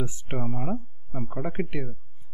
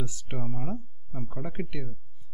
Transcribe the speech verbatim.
ടേമാണ് നമുക്കവിടെ കിട്ടിയത്.